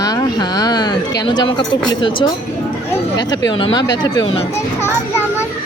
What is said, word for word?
হ্যাঁ, কেন জামা কাপড় খুলে ফেলছো? ব্যথা পেও না মা, ব্যথা পেও না।